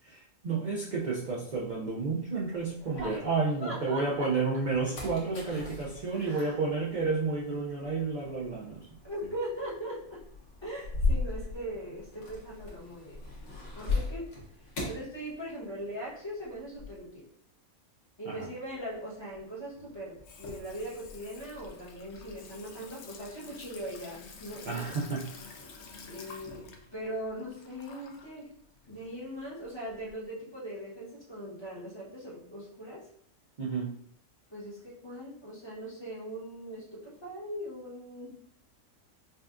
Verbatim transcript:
No, es que te estás tardando mucho en responder. Ay, no, te voy a poner un menos cuatro de calificación y voy a poner que eres muy gruñona y bla, bla, bla. No sé. Sí, no, es que estoy pensándolo muy bien. Aunque es que yo estoy, por ejemplo, el de Axio se me hace súper útil. Y me sirve en, la, o sea, en cosas súper de la vida cotidiana o también si me están matando, pues hace cuchillo y ya. No sé. y, pero no sé, es que de ir más, o sea, de los de tipo de defensas contra las artes oscuras, uh-huh. Pues es que ¿cuál? O sea, no sé, un Stupefy, un...